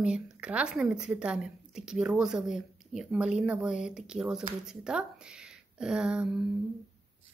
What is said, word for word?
красными цветами, такие розовые, малиновые, такие розовые цвета.